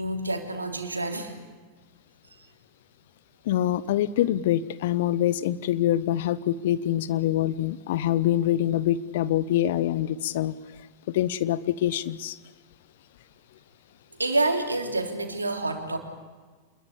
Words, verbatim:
technology driven? Uh, a little bit. I'm always intrigued by how quickly things are evolving. I have been reading a bit about A I and its uh, potential applications. A I is definitely a hot topic.